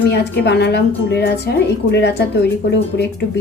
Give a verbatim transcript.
আমি আজকে বানালাম কুলের আচার। এই কুলের আচার তৈরি করে উপরে একটু